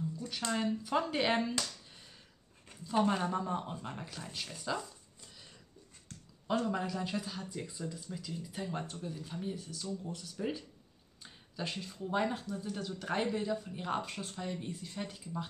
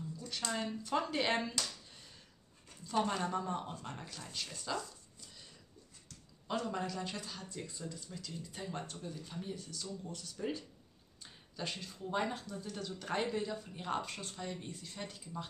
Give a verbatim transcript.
einen Gutschein von D M, von meiner Mama und meiner kleinen Schwester. Und von meiner kleinen Schwester hat sie extra, das möchte ich Ihnen nicht zeigen, weil so gesehen Familie ist, ist so ein großes Bild. Da steht Frohe Weihnachten, dann sind da so drei Bilder von ihrer Abschlussfeier, wie ich sie fertig gemacht